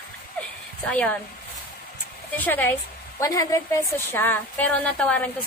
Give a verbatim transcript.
So, ayun. Ito siya, guys. one hundred pesos siya. Pero natawaran ko